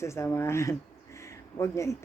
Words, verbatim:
sasamahan. Huwag niya ito